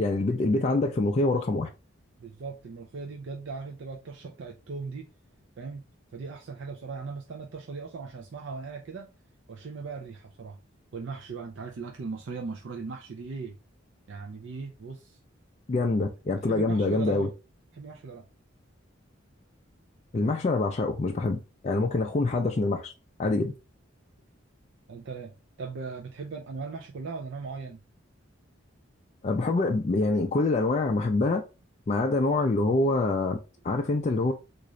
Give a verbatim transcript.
يعني البيت البيت عندك في الملوخيه هو رقم واحد. بالظبط، الملوخيه دي بجد عارف انت بقى الطشه بتاع التوم دي، فاهم؟ فدي احسن حاجه بصراحه، يعني انا بستنى الطشه دي اصلا عشان اسمعها وانا قاعد كده واشم بقى الريحه بصراحه. والمحشي بقى، انت عارف الاكل المصريه المشهوره دي، المحشي دي ايه يعني؟ دي بص جامده يعني، بتبقى بتحب جامده المحشي ولا جامده لا؟ قوي. بتحب المحشي ولا لا؟ المحشي انا بعشقه مش بحبه، يعني ممكن اخون حد عشان المحشي عادي جدا. انت طب بتحب انواع المحشي كلها ولا نوع معين؟ أنا بحب يعني كل الانواع بحبها، ما عدا نوع اللي هو، عارف انت اللي هو